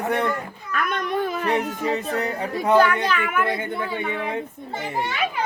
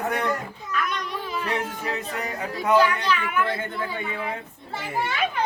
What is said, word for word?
আমার মুই শেষ শেষ আর খাওয়া দিয়ে ঠিক করে খাইতে থাকো এইভাবে